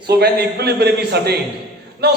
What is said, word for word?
So when equilibrium is attained, now